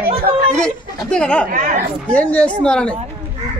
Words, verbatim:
ఇది అంతే కదా, ఏం చేస్తున్నారని